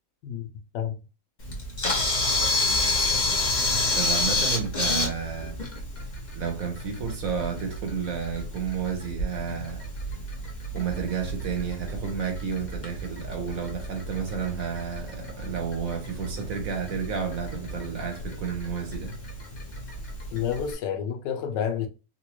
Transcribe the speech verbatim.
Mh, cer طب عامة انت لو كان في فرصة تدخل جون موازي ه- وما ترجعش تاني، هتاخد معاك ايه وانت داخل؟ او لو دخلت مثلا ه... لو في فرصة ترجع هترجع ولا هتفضل قاعد في الكون الموازي ده؟ لا بُص، يعني ممكن آخُد معايا